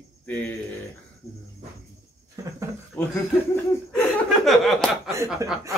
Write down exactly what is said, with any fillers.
ਤੇ